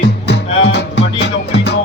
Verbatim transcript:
ਵੱਡੀ ਨੌਕਰੀ ਤੋਂ